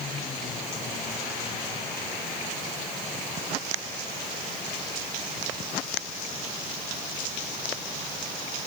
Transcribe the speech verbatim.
(no speech)